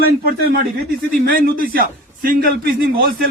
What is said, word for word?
ಪಡ್ತೇವೆ ಮಾಡಿ ABCD main ಉದ್ದೇಶ single piece ನಿಮ್ಗೆ ಹೋಲ್ಸೇಲ್